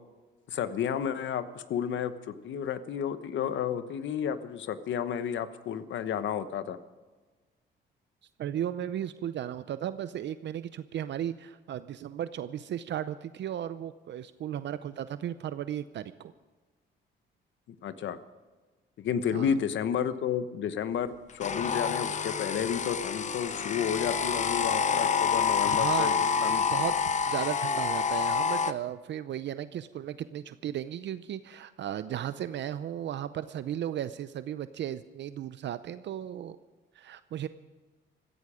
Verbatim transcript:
सर्दियों में आप स्कूल में छुट्टी रहती होती होती थी या फिर सर्दियों में भी आप स्कूल में जाना होता था? सर्दियों में भी स्कूल जाना होता था। बस एक महीने की छुट्टी हमारी अ, दिसंबर चौबीस से स्टार्ट होती थी, और वो स्कूल हमारा खुलता था फिर फरवरी एक तारीख को। अच्छा। लेकिन फिर भी हाँ। दिसंबर तो दिसंबर चौबीस यानी उसके पहले भी तो ठंड तो शुरू हो जाती होगी वहाँ पर, अक्टूबर नवंबर से हाँ, ठंड। बहुत ज़्यादा ठंडा हो जाता है यहाँ, बट फिर वही है ना कि स्कूल में कितनी छुट्टी रहेंगी, क्योंकि अ, जहाँ से मैं हूँ वहाँ पर सभी लोग ऐसे, सभी बच्चे इतनी दूर से आते हैं, तो मुझे